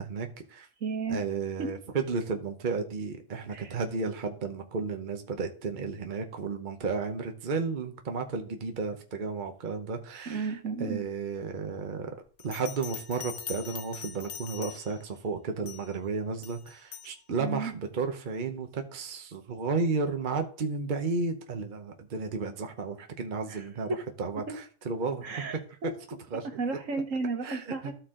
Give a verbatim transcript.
هناك. ياه. آه، فضلت المنطقة دي احنا كانت هادية لحد ما كل الناس بدأت تنقل هناك، والمنطقة عمرت زي المجتمعات الجديدة في التجمع والكلام ده. م- م- آه، لحد ما في مرة كنت قاعد أنا وهو في البلكونة بقى في ساعة صفوق كده المغربية نازلة، ش- لمح م- بطرف عينه تاكس صغير معدي من بعيد، قال لي لا لا الدنيا دي بقت زحمة أوي محتاجين نعزل منها نروح حتة أبعد. قلت له بابا اسكت خالص. هروح فين تاني؟ اروح الساحل؟